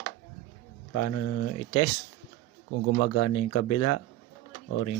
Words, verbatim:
paano i-test kung gumagana yung kabila or